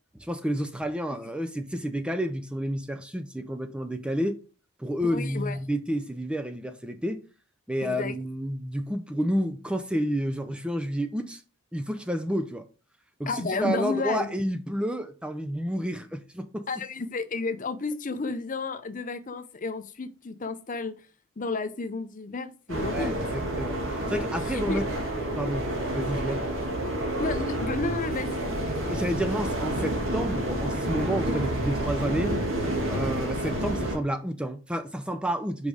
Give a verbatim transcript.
Je pense que les Australiens, eux, c'est, tu sais, c'est décalé, vu qu'ils sont dans l'hémisphère sud, c'est complètement décalé. Pour eux, Oui, ouais, l'été, c'est l'hiver et l'hiver, c'est l'été. Mais euh, exact. du coup, pour nous, quand c'est genre juin, juillet, août, il faut qu'il fasse beau, tu vois. Donc Ah si tu vas bah, à un endroit normal. et il pleut, t'as envie de mourir, je Ah pense. oui, c'est exact. En plus, tu reviens de vacances et ensuite tu t'installes dans la saison d'hiver, c'est Ouais, exactement. C'est vrai qu'après, ils vont mettre. Mais Pardon, vas-y, dis-moi. non, non, non, non, non, vas-y. J'allais dire, moi, en septembre, en ce moment, en tout cas depuis deux trois années, euh, septembre, ça ressemble à août, hein. Enfin, ça ressemble pas à août, mais